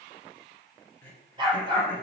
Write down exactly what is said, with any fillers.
(no speech)